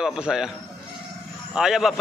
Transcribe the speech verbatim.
वापस आया आया वापस